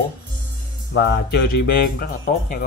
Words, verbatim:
và chơi rê bê cũng rất là tốt nha các bạn.